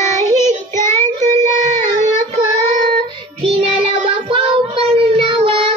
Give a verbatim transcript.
Kahit ganito lang ako, kinalawa ko pang nawa